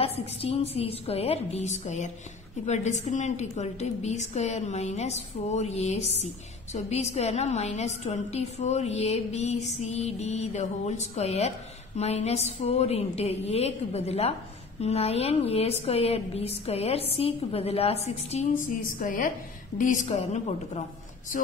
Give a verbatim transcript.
sixteen c square b square. இப்போ discriminant equal to b square minus four a c. So b square na minus twenty-four a b c d the whole square minus four into a க்கு பதிலா nine a square b square, c க்கு பதிலா sixteen c square d square னு போட்டுக்கிறோம்.